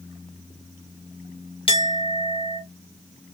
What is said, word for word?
(no speech)